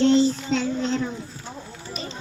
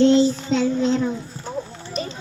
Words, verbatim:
Day Salvero.